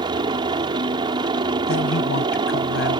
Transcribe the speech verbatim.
Then he wanted to come around